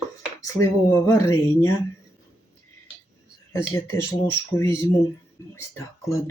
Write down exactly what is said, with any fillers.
сливове варення. Зараз я теж ложку візьму. Ось так кладу.